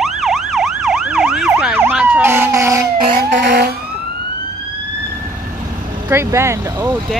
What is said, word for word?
These guys not trying. Great Bend. Oh, damn.